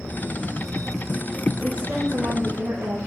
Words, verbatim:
It stands along the rear edge